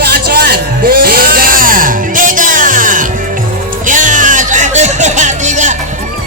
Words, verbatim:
Acuan tiga tiga ya tiga